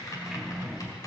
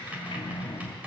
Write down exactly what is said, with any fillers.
(no speech)